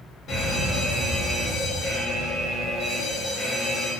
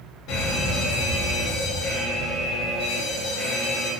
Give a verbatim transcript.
(no speech)